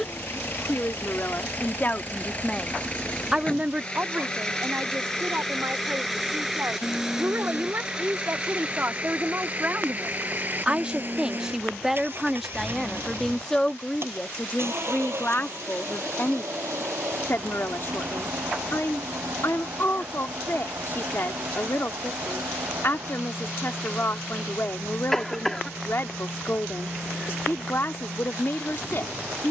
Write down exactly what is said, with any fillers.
Here is Marilla, in doubt and dismay. I remembered everything, and I just stood up in my place and she said, Marilla, you must use that pudding sauce. There was a mouse drowned in it. I should think she would better punish Diana for being so greedy as to drink three glassfuls of anything, said Marilla shortly. I'm, I'm awful sick, she said, a little thickly. After Missus Chester Ross went away, Marilla gave me a dreadful scolding. Big glasses would have made her sick.